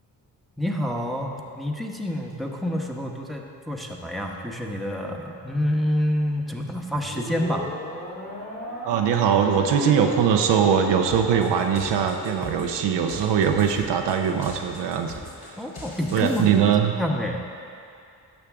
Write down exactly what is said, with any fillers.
你好，你最近得空的时候都在做什么呀？就是你的，嗯，怎么打发时间吧？啊，你好，我最近有空的时候，我有时候会玩一下电脑游戏，有时候也会去打打羽毛球这样子。哦，诶，不然跟我很你呢？像诶。